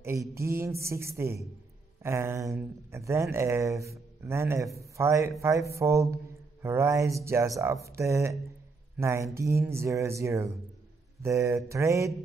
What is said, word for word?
eighteen sixty, and then a then a five five-fold rise just after nineteen hundred. The trade